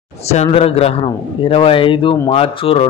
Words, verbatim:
చంద్రగ్రహణం ఇరవై ఐదు మార్చి